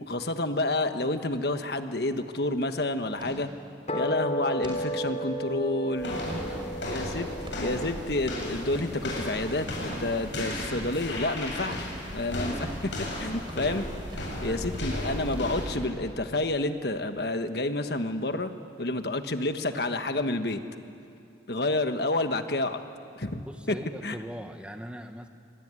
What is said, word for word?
وخاصة بقى لو انت متجوز حد ايه دكتور مثلا ولا حاجة، يا لهو على الانفكشن كنترول. يا ست يا ستي تقول لي انت كنت في عيادات، انت انت في صيدلية، لا ما ينفعش. آه، ما ينفعش. فاهم يا ستي؟ انا ما بقعدش بال... تخيل انت ابقى جاي مثلا من بره يقول لي ما تقعدش بلبسك على حاجة من البيت، تغير الاول بعد كده اقعد. بص، هي طباع يعني. انا مثلا